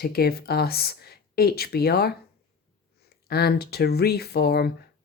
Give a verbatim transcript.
to give us H B r and to reform